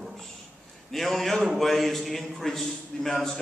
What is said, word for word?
The only other way is to increase the amount of